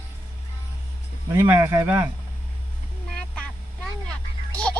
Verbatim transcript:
วันนี้มากับใครบ้างมากับน้องหลัก